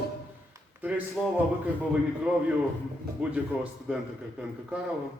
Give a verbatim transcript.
Три слова викарбовані кров'ю будь-якого студента Карпенка Карова.